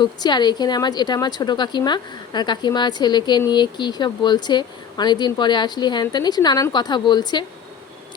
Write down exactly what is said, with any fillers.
ঢুকছি। আর এখানে আমার এটা আমার ছোটো কাকিমা, আর কাকিমা ছেলেকে নিয়ে কী সব বলছে, অনেকদিন পরে আসলি হ্যান ত্যান একটু নানান কথা বলছে।